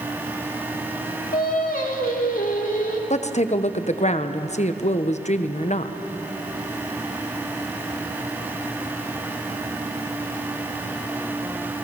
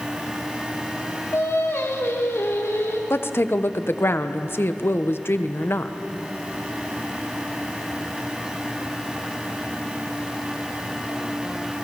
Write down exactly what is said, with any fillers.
Let's take a look at the ground and see if Will was dreaming or not.